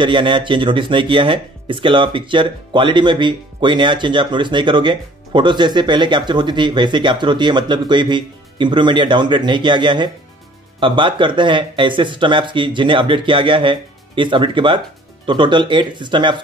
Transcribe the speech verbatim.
या नया change notice नहीं किया है। इसके अलावा पिक्चर क्वालिटी में भी कोई नया चेंज आप नोटिस नहीं करोगे। फोटोज जैसे पहले कैप्चर होती थी वैसे कैप्चर होती है, मतलब कि कोई भी इंप्रूवमेंट या डाउनग्रेड नहीं किया गया है। अब बात करते हैं ऐसे सिस्टम ऐप्स की जिन्हें अपडेट किया गया है इस अपडेट के बाद। तो टोटल एट सिस्टम ऐप्स